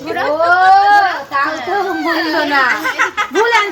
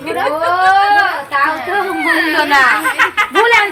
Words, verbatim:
তাও তো মন্দ না।